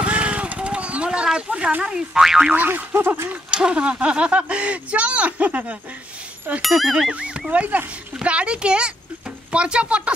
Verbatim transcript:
मोला रायपुर जाना रही चल वही गाड़ी के पर्चा पट्टा